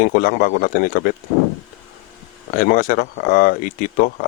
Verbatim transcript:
ko lang bago natin ikabit. Ayun mga sir, uh, eighty-two